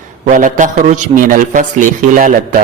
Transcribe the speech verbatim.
ولا تخرج من الفصل خلال الدرس